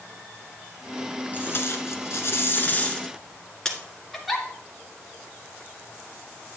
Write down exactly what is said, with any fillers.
(no speech)